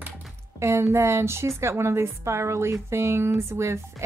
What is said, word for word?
And then she's got one of these spirally things with